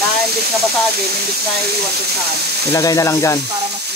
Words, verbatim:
Na imbis na basagin, imbis na iiwan kung saan. Ilagay na lang dyan. Para mas